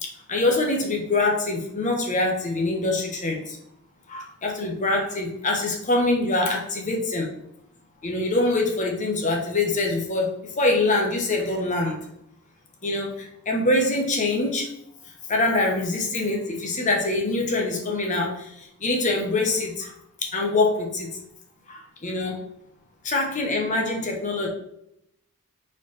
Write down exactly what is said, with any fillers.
And you also need to be proactive, not reactive in industry trends. You have to be proactive. As it's coming, you are activating. You know, you don't wait for the thing to activate first before before you land, you say don't land. You know, embracing change rather than resisting it. If you see that a new trend is coming out, you need to embrace it and work with it. You know, tracking emerging technology